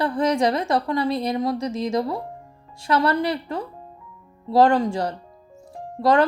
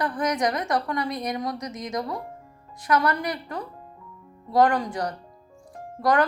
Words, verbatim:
হয়ে যাবে তখন আমি এর মধ্যে দিয়ে দেবো সামান্য একটু গরম জল। গরম